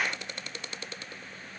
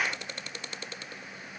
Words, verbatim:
(no speech)